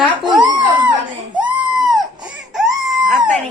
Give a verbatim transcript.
Aku